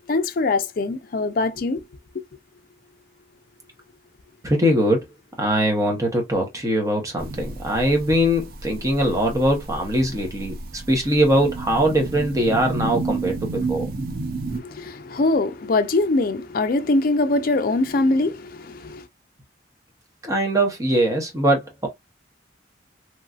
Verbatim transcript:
Thanks for asking. How about you? Pretty good. I wanted to talk to you about something. I've been thinking a lot about families lately, especially about how different they are now compared to before. Oh, what do you mean? Are you thinking about your own family? Kind of, yes, but uh,